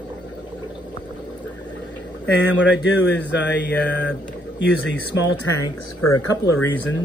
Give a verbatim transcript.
And what I do is I uh, use these small tanks for a couple of reasons.